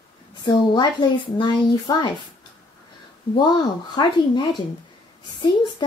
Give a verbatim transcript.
So I place knight e five. Wow, hard to imagine. Since